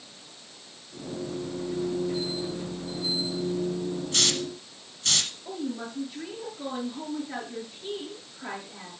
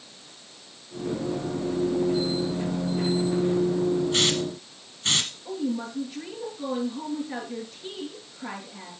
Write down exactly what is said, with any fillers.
Oh, you mustn't dream of going home without your tea, cried Anne.